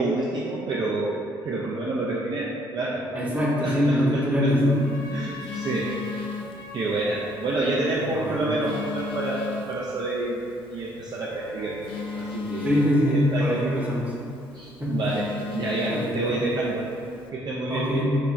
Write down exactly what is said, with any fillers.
más tiempo, pero pero por lo menos lo terminé, claro. Exacto, sí, mejor temprano. Sí, qué buena. Bueno, ya tenemos por lo menos un plan para para saber y y empezar a practicar. Así Sí, que sí, sí, está ahora sí genial. empezamos. Vale, ya, ya, te voy dejando. Que estés muy bien. Okey.